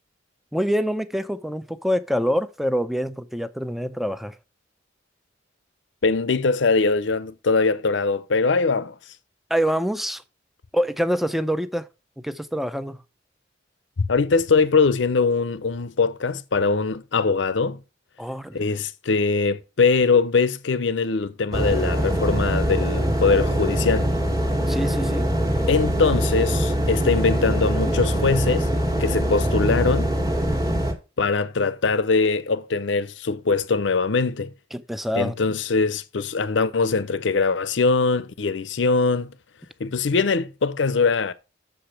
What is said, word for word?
Muy bien, no me quejo con un poco de calor, pero bien porque ya terminé de trabajar. Bendito sea Dios, yo ando todavía atorado, pero ahí vamos. Ahí vamos. Oye, ¿qué andas haciendo ahorita? ¿En qué estás trabajando? Ahorita estoy produciendo un, un podcast para un abogado, Órale. este, pero ves que viene el tema de la reforma del Poder Judicial. Sí, sí, sí. Entonces, está inventando a muchos jueces que se postularon para tratar de obtener su puesto nuevamente. Qué pesado. Entonces, pues andamos entre que grabación y edición. Y pues si bien el podcast dura